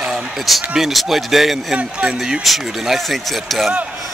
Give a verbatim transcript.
Um, it's being displayed today in, in, in the Ute Chute, and I think that um,